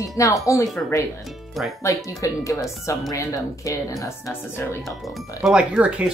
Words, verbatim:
Now, only for Raylan. Right. Like, you couldn't give us some random kid and us necessarily help them. But, but like, you're a case